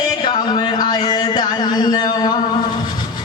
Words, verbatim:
gam aydan